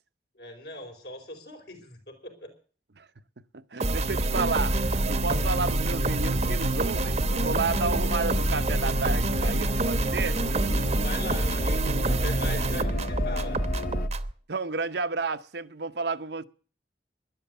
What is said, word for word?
É, não, só o seu sorriso. Deixa eu te falar, não posso falar pros meus meninos que eles ouvem, vou lá dar uma arrumada no café da tarde, aí pode ser? Vai lá, até mais, já que você fala. Então, um grande abraço, sempre bom falar com você.